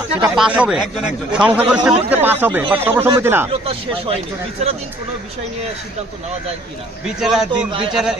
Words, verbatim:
সেটা পাস হবে, সংখ্যাগরিষ্ঠের ভিত্তিতে পাস হবে, বাট সর্বসম্মতি না। শেষ হয়নি, বিচারাধীন কোনো বিষয় নিয়ে সিদ্ধান্ত নেওয়া যায় কিনা? বিচারাধীন বিচারা